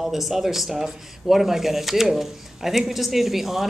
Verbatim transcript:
all this other stuff. What am I going to do? I think we just need to be honest.